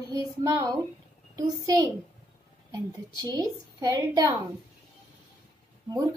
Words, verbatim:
his mouth to sing, and the cheese fell down. Murkha